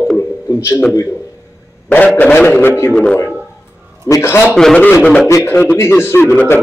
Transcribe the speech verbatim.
पुनसिन लुइदो भारत कमाना हिंगखिबनो है मिखा पोलग लेबा मते खरदुगी हिस्ट्री दुनता